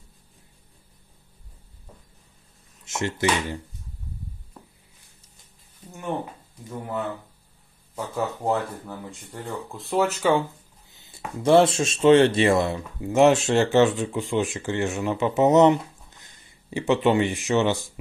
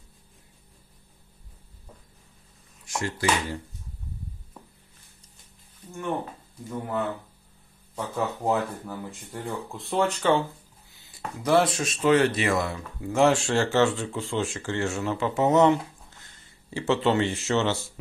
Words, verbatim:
четыре. Ну, думаю, пока хватит нам и четырех кусочков. Дальше что я делаю? Дальше я каждый кусочек режу напополам и потом еще раз